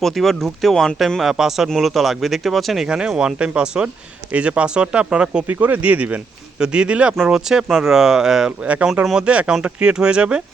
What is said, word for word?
প্রতিবার ঢুকতে one time password মূলত লাগবে। দেখতে পাচ্ছেন এখানে ওয়ান টাইম পাসওয়ার্ড, এই যে পাসওয়ার্ডটা আপনারা কপি করে দিয়ে দিবেন। তো দিয়ে দিলে আপনার হচ্ছে আপনার অ্যাকাউন্টের মধ্যে অ্যাকাউন্টটা ক্রিয়েট হয়ে যাবে।